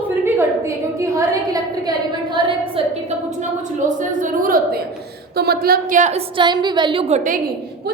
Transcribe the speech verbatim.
फिर भी घटती है, क्योंकि हर एक इलेक्ट्रिक एलिमेंट, हर एक सर्किट का कुछ ना कुछ लॉसेस ज़रूर होते हैं। तो मतलब क्या इस टाइम भी वैल्यू घटेगी?